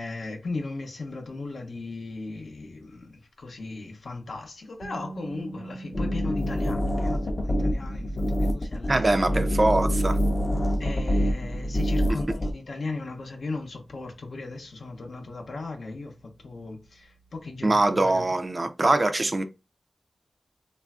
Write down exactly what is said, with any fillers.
Eh, quindi non mi è sembrato nulla di così fantastico, però comunque alla fine, poi pieno di italiani, pieno troppo di italiani, il fatto che tu sia Eh beh, ma per all'estero forza. e sei circondato di italiani è una cosa che io non sopporto, pure adesso sono tornato da Praga, io ho fatto pochi giorni fuori. Madonna, Praga ci sono